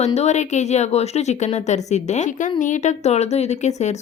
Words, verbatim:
ಒಂದೂವರೆ ಕೆಜಿ ಆಗುವಷ್ಟು ಚಿಕನ್ ತರಿಸಿದ್ದೆ. ಚಿಕನ್ ನೀಟಾಗಿ ತೊಳೆದು ಇದಕ್ಕೆ ಸೇರಿಸಿ